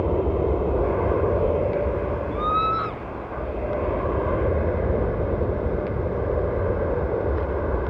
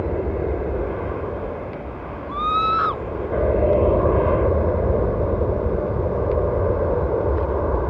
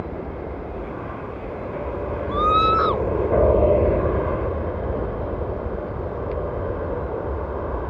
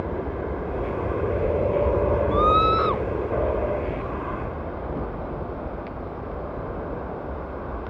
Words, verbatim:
(no speech)